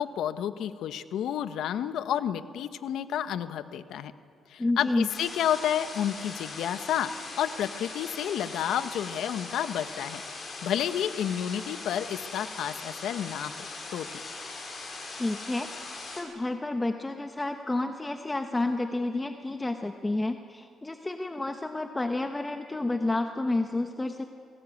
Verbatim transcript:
को पौधों की खुशबू, रंग और मिट्टी छूने का अनुभव देता है। अब जी। इससे क्या होता है, उनकी जिज्ञासा और प्रकृति से लगाव जो है उनका बढ़ता है, भले ही इम्यूनिटी पर इसका खास असर ना हो तो भी। ठीक है। तो घर पर बच्चों के साथ कौन सी ऐसी आसान गतिविधियां की जा सकती हैं जिससे वे मौसम और पर्यावरण के बदलाव को महसूस कर सकें?